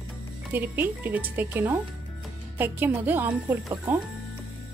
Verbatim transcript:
திருப்பி இப்படி வச்சு தைக்கணும். தைக்கும் போது ஆம் ஹோல் பக்கம்